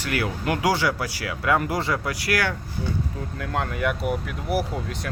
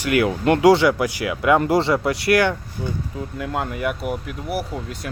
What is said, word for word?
слів. Ну дуже пече, прям дуже пече. Тут, тут нема ніякого підвоху.